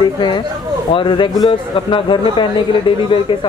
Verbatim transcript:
देख रहे हैं और रेगुलर अपना घर में पहनने के लिए डेली वेयर के